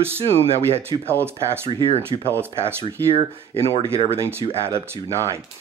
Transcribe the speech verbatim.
Assume that we had two pellets pass through here and two pellets pass through here in order to get everything to add up to nine.